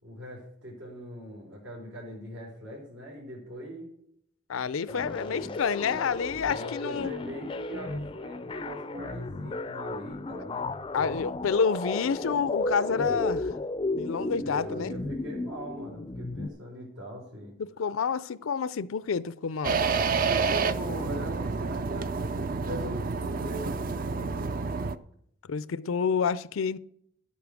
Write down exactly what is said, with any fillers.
o ref, tentando aquela brincadeira de reflexo, né? E depois Ali foi meio estranho, né? Ali acho que não. perceber que ali foi um negócio mais ali e tal, né? ali, Pelo visto, o caso era de longas datas, né? Eu fiquei mal, mano. Eu fiquei pensando e tal, se. Tu ficou mal assim? Como assim? Por que tu ficou mal? Pô, era uma coisa que eu. Eu. Coisa que tu acha que